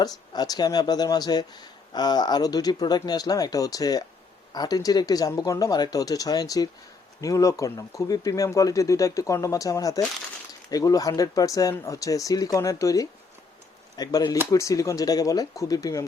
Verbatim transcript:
আজকে আমি আপনাদের মাঝে আরো দুইটি প্রোডাক্ট নিয়ে আসলাম। একটা হচ্ছে আট ইঞ্চির একটি জাম্বো কন্ডম আর একটা হচ্ছে ছয় ইঞ্চির নিউ লক কন্ডম। খুবই প্রিমিয়াম কোয়ালিটির দুইটা একটি কন্ডম আছে আমার হাতে। এগুলো হান্ড্রেড পার্সেন্ট হচ্ছে সিলিকনের তৈরি, একবারে লিকুইড সিলিকন যেটাকে বলে, খুবই প্রিমিয়াম